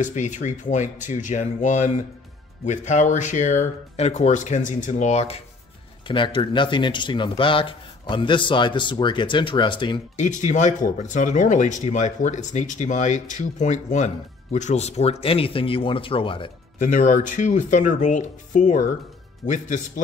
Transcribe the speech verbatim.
U S B three point two Gen one with power share, and of course Kensington lock connector. Nothing interesting on the back. On this side, this is where it gets interesting. H D M I port, but it's not a normal H D M I port, it's an H D M I two point one, which will support anything you want to throw at it. Then there are two Thunderbolt four with display